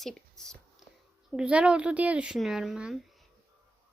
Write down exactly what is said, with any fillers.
Sibit. Güzel oldu diye düşünüyorum ben.